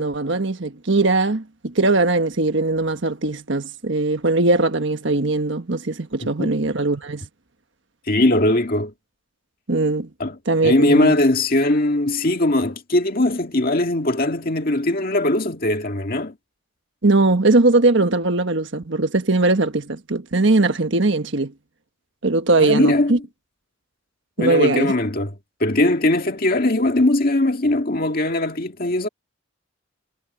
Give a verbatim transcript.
Bad Bunny, Shakira, y creo que van a venir, seguir viniendo más artistas. Eh, Juan Luis Guerra también está viniendo. No sé si has escuchado a Juan Luis Guerra alguna vez. Sí, lo reubico. Mm, A a mí me llama la también. atención, sí, como, ¿qué qué tipo de festivales importantes tiene Perú? Tienen Lollapalooza ustedes también, ¿no? No, eso justo te iba a preguntar por Palusa, porque ustedes tienen varios artistas. Lo tienen en Argentina y en Chile. Perú Ah, todavía no. mira. No Bueno, en cualquier llega. momento. Pero tienen, tienen festivales igual de música, me imagino, como que vengan artistas y eso.